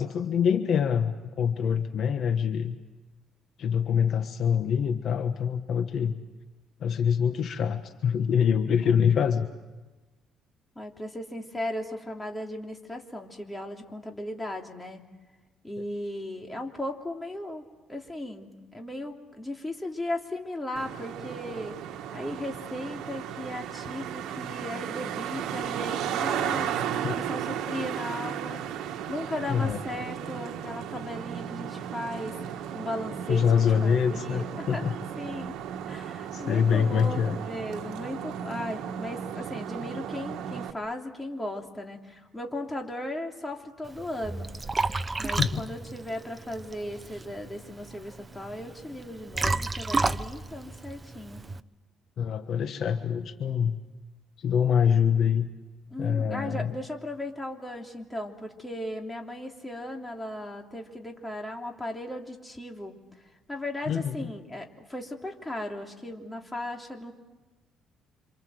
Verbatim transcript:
ninguém tem a- o controle também, né, de, de documentação ali e tal, então acaba que é um serviço muito chato, e aí eu prefiro nem fazer. Olha, para ser sincera, eu sou formada em administração, tive aula de contabilidade, né? E é um pouco meio, assim, é meio difícil de assimilar, porque aí receita que é ativo, que é debita, e aí eu só sofria na aula, nunca dava Uhum. certo aquela tabelinha que a gente faz, um Os balancete de razoanetes, né? família. Sim, Sei muito bem como é que louco é. mesmo, muito. Ai, mas assim, admiro quem, quem faz e quem gosta, né? O meu contador sofre todo ano. Mas quando eu tiver para fazer esse da- desse meu serviço atual, eu te ligo de novo, você vai me orientando certinho. Ah, pode deixar, que eu te, te dou uma ajuda aí. Hum, ah, já, É, deixa eu aproveitar o gancho então, porque minha mãe esse ano ela teve que declarar um aparelho auditivo. Na verdade, uhum. assim, é, foi super caro, acho que na faixa do